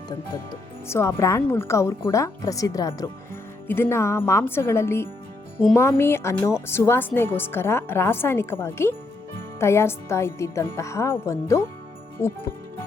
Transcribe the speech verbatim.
ಅಂತಂಥದ್ದು. So ಆ brand ಮೂಲಕ ಅವರು ಕೂಡ ಪ್ರಸಿದ್ಧರಾದರು. ಇದನ್ನು ಮಾಂಸಗಳಲ್ಲಿ ಉಮಾಮಿ ಅನ್ನೋ ಸುವಾಸನೆಗೋಸ್ಕರ ರಾಸಾಯನಿಕವಾಗಿ ತಯಾರಿಸ್ತಾ ಇದ್ದಿದ್ದಂತಹ ಒಂದು ಉಪ್ಪು.